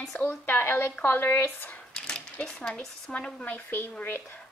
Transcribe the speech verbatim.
Ulta L A Colors. This one, this is one of my favorite